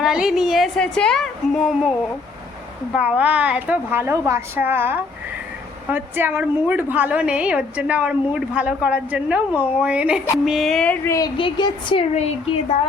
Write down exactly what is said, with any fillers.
সোনালি নিয়ে এসেছে মোমো। বাবা এত ভালোবাসা হচ্ছে, আমার মুড ভালো নেই, ওর জন্য আমার মুড ভালো করার জন্য মোমো এনে। মেয়ে রেগে গেছে, রেগে দাঁড়া